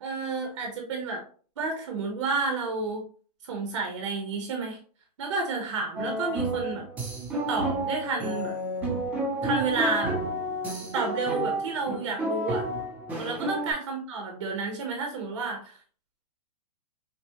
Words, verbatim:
เอออาจจะเป็นแบบว่าสมมุติว่าเราสงสัยอะไรอย่างงี้ใช่ไหมแล้วก็อาจจะถามแล้วก็มีคนแบบตอบได้ทันแบบทันเวลาตอบเร็วแบบที่เราอยากรู้อะเราก็ต้องการคำตอบแบบเดี๋ยวนั้นใช่ไหมถ้าสมมุติว่า